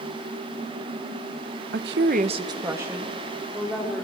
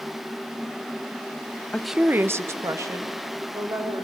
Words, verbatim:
A curious expression, or rather